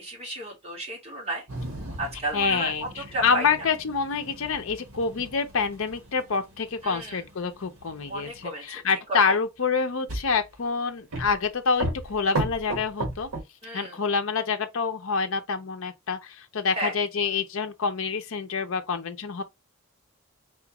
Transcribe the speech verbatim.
বেশি, বেশি হতো সেই তুলনায় আজকাল মনে হয় হ্যাঁ, অতটা পাই আমার না। কাছে মনে হয় কি জানেন? এই যে কোভিড এর প্যান্ডেমিক টার পর থেকে হুম, কনসার্ট গুলো খুব কমে অনেক গিয়েছে। কমেছে। আর ঠিক তার কথা। উপরে হচ্ছে এখন আগে তো তাও একটু খোলামেলা জায়গায় হতো। এখন হুম, খোলামেলা জায়গাটাও হয় না তেমন একটা। তো দেখা হ্যাঁ। যায় যে এই যখন কমিউনিটি সেন্টার বা কনভেনশন হ